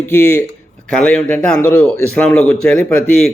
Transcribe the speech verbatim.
కళ ఏమిటంటే అందరూ ఇస్లాంలోకి వచ్చేయాలి, ప్రతి